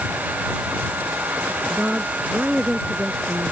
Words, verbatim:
Dog, why are you going to get me?